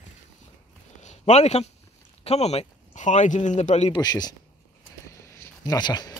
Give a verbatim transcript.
Riley, come. Come on, mate. Hiding in the belly bushes. Nutter.